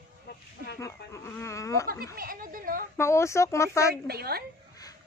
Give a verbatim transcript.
Oh, bakit may ano dun, oh? Mausok, mapag. Resort ba yun?